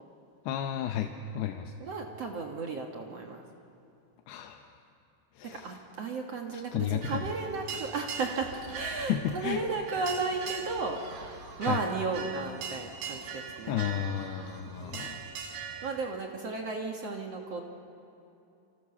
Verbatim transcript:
ああ、はい、わかります。は、多分無理だと思います。なんか、あああいう感じ、なんか別に食べ苦手なんです。れなく食べれなくはないけど、はい。まあ、匂うなみたいな感じですあね。あ。まあ、でもなんかそれが印象に残っ